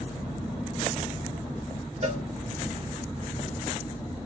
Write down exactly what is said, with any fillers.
(no speech)